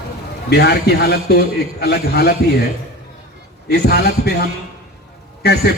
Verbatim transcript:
बिहार की हालत तो एक अलग हालत ही है। इस हालत पे हम कैसे